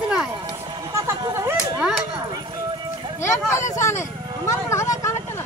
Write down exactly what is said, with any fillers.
है एक परेशान है हमारे